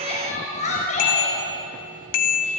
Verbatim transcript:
(no speech)